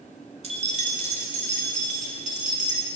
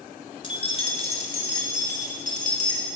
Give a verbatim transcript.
(no speech)